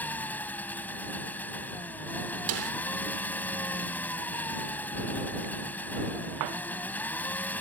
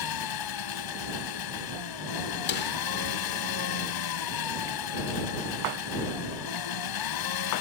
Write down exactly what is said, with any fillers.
(no speech)